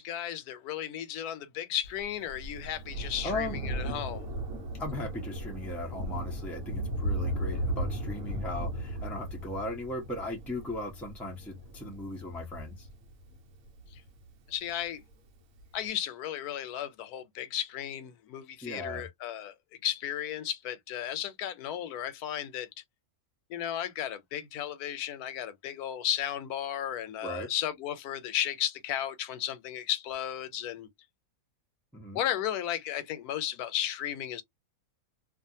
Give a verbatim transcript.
guys that really needs it on the big screen, or are you happy just streaming um, it at home? I'm happy just streaming it at home, honestly. I think it's really great about streaming how I don't have to go out anywhere, but I do go out sometimes to, to the movies with my friends. See, I I used to really, really love the whole big screen movie Yeah. theater uh, experience, but uh, as I've gotten older, I find that you know I've got a big television, I got a big old sound bar, and a Right. subwoofer that shakes the couch when something explodes. And Mhm. what I really like, I think most about streaming is